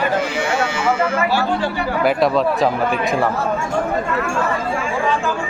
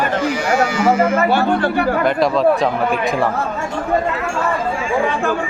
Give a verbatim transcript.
বেটা বাচ্চা আমরা দেখছিলাম।